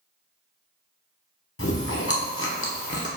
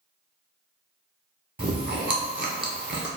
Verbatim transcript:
(no speech)